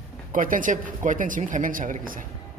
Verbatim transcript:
Quay tên xem, quay tên chim khai men sao cái gì?